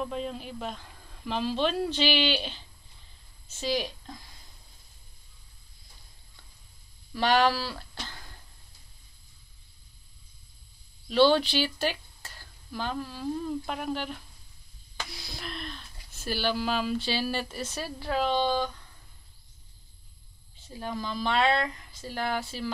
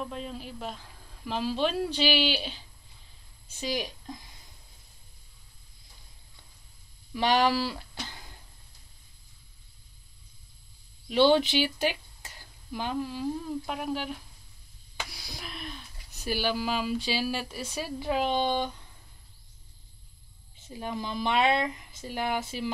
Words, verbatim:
ba yung iba? Mambunji, si Ma'am Logitech, Ma'am, parang gano'n. Sila Ma'am Janet Isidro, sila Mamar, sila si